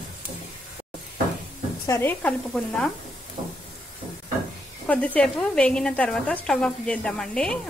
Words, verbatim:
సరే కలుపుకుందాం. కొద్దిసేపు వేగిన తర్వాత స్టవ్ ఆఫ్ చేద్దామండి.